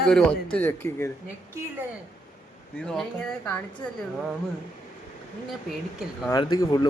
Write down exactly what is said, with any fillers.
ഒരു ഒറ്റ ഞെക്കിയില്ലേ, കാണിച്ചതല്ലേ ഉള്ളൂ. ആഴത്തേക്ക് ഫുള്ള്